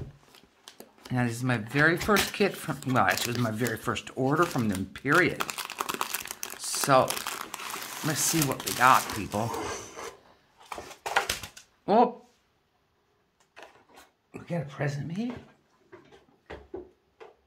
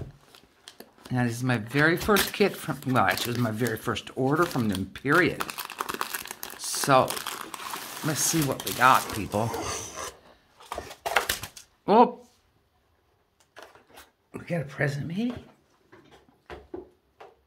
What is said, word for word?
Now, this is my very first kit from, well, actually, it was my very first order from them, period. So, let's see what we got, people. Oh! We got a present, maybe?